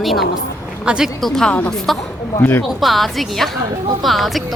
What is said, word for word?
많이 남았어. 아직도 다 안 왔어? 네. 오빠 아직이야? 오빠 아직도